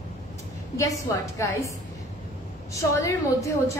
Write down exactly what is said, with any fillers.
Guess what guys, শলের মধ্যে হচ্ছে